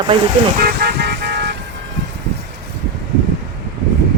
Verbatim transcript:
पाहिजे की नाही.